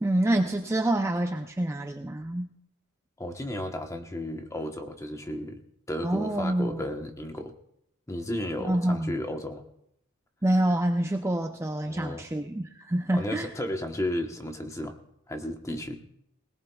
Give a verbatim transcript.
嗯，那你之之后还会想去哪里吗？哦，今年有打算去欧洲，就是去德国、法国哦，跟英国。你之前有常去嗯哼，欧洲吗？没有，还没去过欧洲，很想哦去。哦，你有特别想去什么城市吗？还是地区？